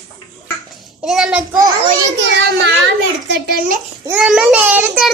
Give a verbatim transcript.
ഇത് നമുക്ക് ഒരു കിലോ മാവ് എടുത്തിട്ടുണ്ട്. ഇത് നമ്മൾ നേരത്തെ